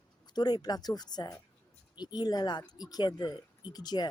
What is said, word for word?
w której placówce i ile lat, i kiedy, i gdzie